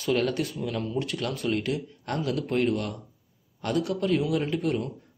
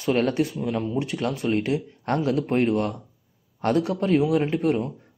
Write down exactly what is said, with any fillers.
So எல்லாத்தையும் நம்ம முடிச்சுக்கலாம்னு சொல்லிட்டு அங்கேருந்து போயிடுவா. அதுக்கப்புறம் இவங்க ரெண்டு பேரும்